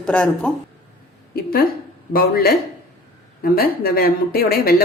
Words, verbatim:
சூப்பராக இருக்கும். இப்போ பவுலில் நம்ம இந்த முட்டையோடைய வெள்ளை